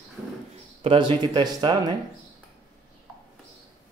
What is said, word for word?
para a gente testar, né?